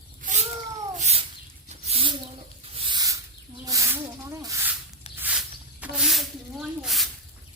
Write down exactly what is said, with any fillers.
นี่เลยลูกนี่เลยหมูเขาเลยโดนมันถึงงอนหัว